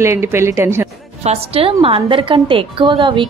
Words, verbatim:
లేండి పెళ్లి tension. First మా అందరికంటే ఎక్కువగా వీక్